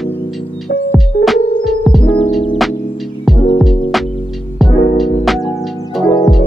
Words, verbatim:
(no speech)